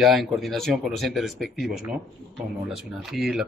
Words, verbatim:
ya en coordinación con los entes respectivos, ¿no? Como la SUNAFIL, la